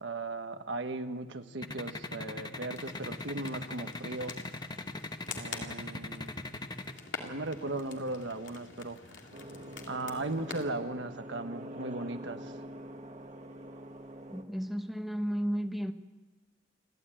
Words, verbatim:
Uh, hay muchos sitios eh, verdes, pero el clima más como frío. Eh, no me recuerdo el nombre de las lagunas, pero uh, hay muchas lagunas acá muy, muy bonitas. Eso suena muy, muy bien.